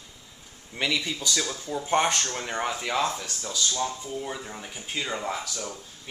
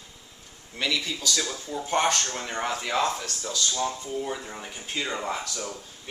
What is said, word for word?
Many people sit with poor posture when they're at the office. They'll slump forward, they're on the computer a lot. So